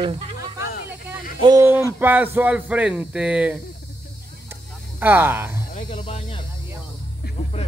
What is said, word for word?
Un paso al frente. Ah.